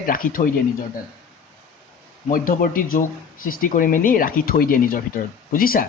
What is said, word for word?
ৰাখি থৈ দিয়ে নিজৰ তাত মধ্যৱৰ্তী যোগ সৃষ্টি কৰি মেলি ৰাখি থৈ দিয়ে নিজৰ ভিতৰত বুজিছা